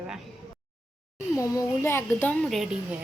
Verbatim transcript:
মোমোগুলো একদম রেডি হয়ে